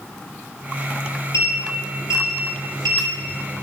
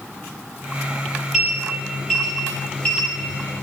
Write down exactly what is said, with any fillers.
(no speech)